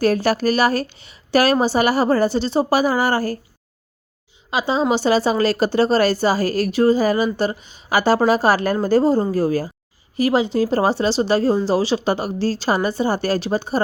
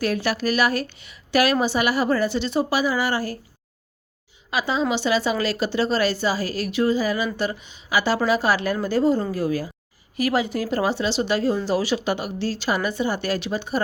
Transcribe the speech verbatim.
तेल टाकलेलं आहे, त्यामुळे मसाला हा भरण्यासाठी सोपा जाणार आहे। आता हा मसाला चांगला एकत्र करायचा आहे। एकजीव झाल्यानंतर आता आपण कारल्यांमध्ये भरून घेऊया। ही भाजी तुम्ही प्रवासाला सुद्धा घेऊन जाऊ शकतात, अगदी छानच राहते, अजिबात खराब